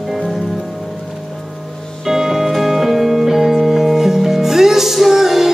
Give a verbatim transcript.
(no speech)